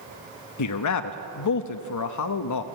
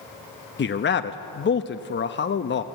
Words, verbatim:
Peter Rabbit bolted for a hollow log.